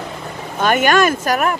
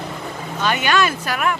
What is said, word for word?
Ayan, sarap.